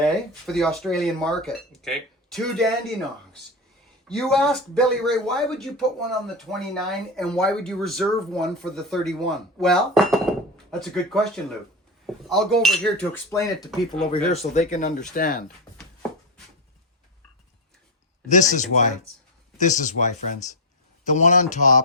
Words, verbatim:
Okay, for the Australian market. Okay. Two Dandenongs. You asked Billy Ray, why would you put one on the twenty-nine and why would you reserve one for the thirty-one? Well, that's a good question, Luke. I'll go over here to explain it to people over okay. here so they can understand. This is why. Sense. This is why, friends. The one on top